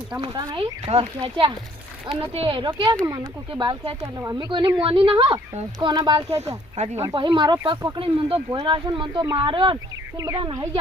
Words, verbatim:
મોટા મોટા નહીં ખેંચ્યા અને તે રોક્યા કે મને કોઈ બાલ ખેંચ્યા એટલે અમે કોઈને મોની ના હો કોના બાલ ખેંચ્યા પછી મારો પગ પકડીને મને તો ભોય રાખે ને મને તો માર્યો ને બધા નાહી